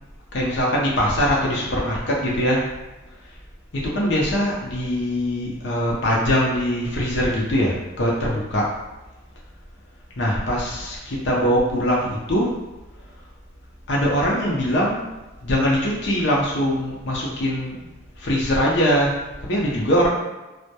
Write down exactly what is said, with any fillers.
kayak misalkan di pasar atau di supermarket gitu ya, itu kan biasa dipajang di freezer gitu ya, ke terbuka. Nah pas kita bawa pulang itu, ada orang yang bilang jangan dicuci, langsung masukin freezer aja. Tapi ada juga orang